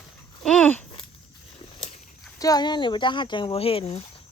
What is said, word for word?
อืมเจ้าเนี่ยนี่พระเจ้าหัดจังบ่เห็น